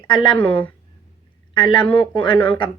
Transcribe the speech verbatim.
Alam mo, alam mo kung ano ang